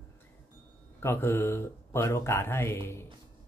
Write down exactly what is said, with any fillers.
ก็คือเปิดโอกาสให้